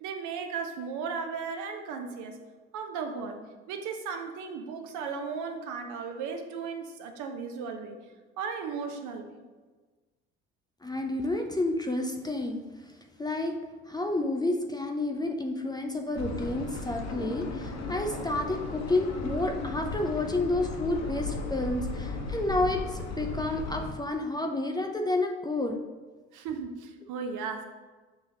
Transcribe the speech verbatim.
They make us more aware and conscious of the world, which is something books alone can't always do in such a visual way or emotional way. And you know, it's interesting, like how movies can even influence our routines subtly. I started cooking more after watching those food based films, and now it's become a fun hobby rather than a chore. Oh, yes.